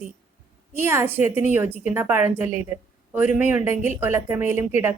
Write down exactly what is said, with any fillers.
ശക്തി. ഈ ആശയത്തിന് യോജിക്കുന്ന പഴഞ്ചൊല്ല് ഇത്. ഒരുമയുണ്ടെങ്കിൽ ഒലക്കമേലും കിടക്കാം.